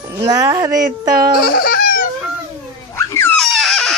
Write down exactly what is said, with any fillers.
Narito.